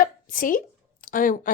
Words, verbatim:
sí, I, I